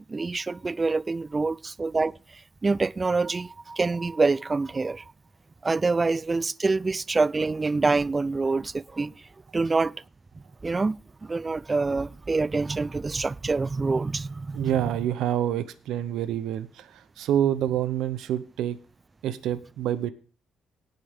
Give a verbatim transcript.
we should be developing roads so that new technology can be welcomed here. Otherwise, we'll still be struggling and dying on roads if we do not, you know, do not uh, pay attention to the structure of roads. Yeah, you have explained very well. So the government should take a step by bit